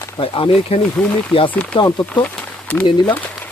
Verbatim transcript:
তাই আমিরখানি হিউমিক অ্যাসিডটা অন্তত নিয়ে নিলাম।